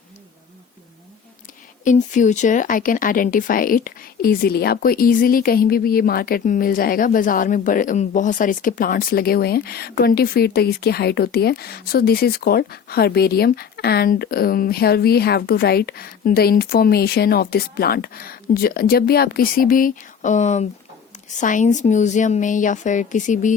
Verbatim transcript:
In future I can identify it easily. आपको easily कहीं भी भी ये मार्केट में मिल जाएगा। बाजार में बहुत सारे इसके प्लांट्स लगे हुए हैं, ट्वेंटी फीट तक इसकी हाइट होती है। So this is called herbarium and here we have to right the information of this plant. जब भी आप किसी भी साइंस uh, म्यूजियम में या फिर किसी भी